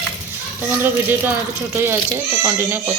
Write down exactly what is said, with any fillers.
তো বন্ধুরা ভিডিওটা অনেকটা ছোটোই আছে, তো কন্টিনিউ করতে